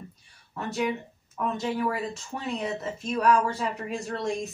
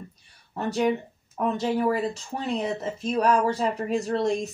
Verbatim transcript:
On, Jan on January the twentieth, a few hours after his release,